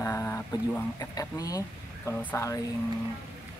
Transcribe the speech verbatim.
uh, pejuang F F nih kalau saling